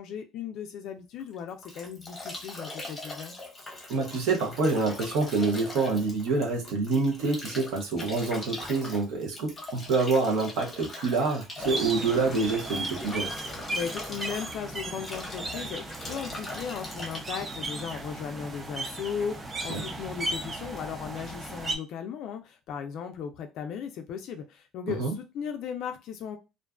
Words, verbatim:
changer une de ces habitudes ou alors c'est quand même difficile dans le quotidien? Bah, tu sais, parfois j'ai l'impression que nos efforts individuels restent limités, tu sais, face aux grandes entreprises. Donc, est-ce qu'on peut avoir un impact plus large, tu sais, au-delà des gestes du quotidien? Bah, écoute, même face aux grandes entreprises, il faut amplifier hein, son impact déjà en rejoignant des assos, en soutenant des pétitions ou alors en agissant localement, hein, par exemple auprès de ta mairie, c'est possible. Donc, euh, Mhm. soutenir des marques qui sont